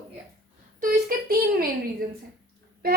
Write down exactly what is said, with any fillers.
हो गया। तो इसके तीन मेन रीजंस हैं।